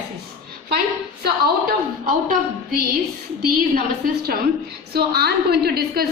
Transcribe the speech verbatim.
axis. Fine. So out of out of these these number system, so I am going to discuss